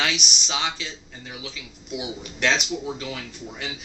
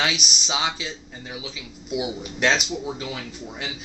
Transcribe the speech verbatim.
nice socket, and they're looking forward. That's what we're going for. And